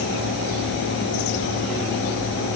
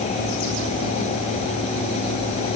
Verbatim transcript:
(no speech)